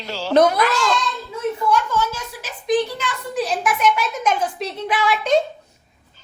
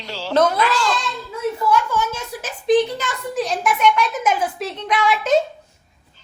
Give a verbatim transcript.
నువ్వు నువ్వు phone phone చేస్తుంటే స్పీకింగ్ వస్తుంది. ఎంతసేపు అవుతుంది తెలుసా స్పీకింగ్ రాబట్టి?